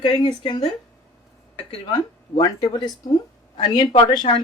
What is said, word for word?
करेंगे इसके अंदर तकरीबन one table spoon onion powder शामिल